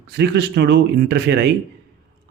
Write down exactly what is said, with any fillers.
శ్రీకృష్ణుడు ఇంటర్ఫియర్ అయి